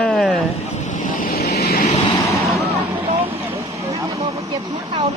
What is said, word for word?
เก็บทุกเตา